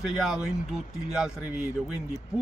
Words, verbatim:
spiegato in tutti gli altri video, quindi